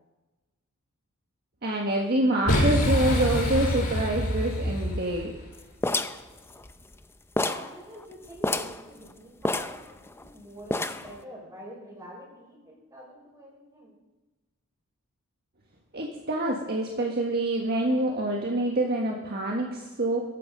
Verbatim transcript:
And every master shows also surprises entail. What is better? While in reality, it doesn't do anything. It does, especially when you alternative in a panic so